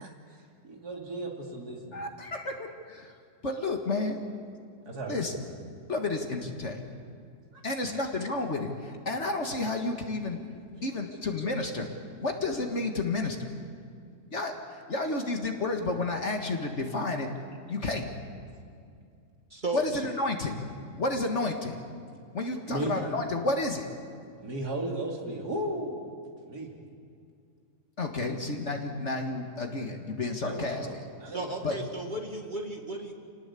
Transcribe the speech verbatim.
You go to jail for some listening. But look, man, That's how listen, love it is entertaining. And there's nothing wrong with it. And I don't see how you can even, even to minister. What does it mean to minister? Y'all, y'all use these deep words, but when I ask you to define it, you can't. So what is an anointing? What is anointing? When you talk me, about anointing, what is it? Me, Holy Ghost, me. Ooh, me. Okay, see now you now you again you're being sarcastic. So okay, but, so what do you what do you what do you